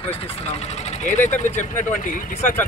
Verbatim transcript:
ప్రశ్నిస్తున్నాం. ఏదైతే మీరు చెప్పినటువంటి దిశ